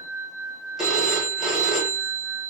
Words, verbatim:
(no speech)